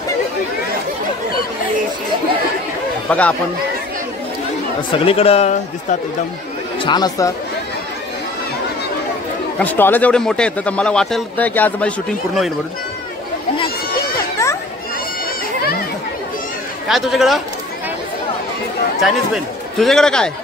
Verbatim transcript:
बघा आपण सगळीकडं दिसतात एकदम छान असतात कारण स्टॉलच एवढे मोठे आहेत तर मला वाटेल की आज माझी शूटिंग पूर्ण होईल म्हणून. काय तुझ्याकडं चायनीज बेल तुझ्याकडं काय